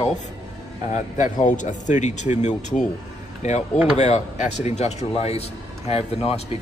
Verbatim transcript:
Uh, that holds a thirty-two mil tool. Now, all of our asset industrial lathes have the nice big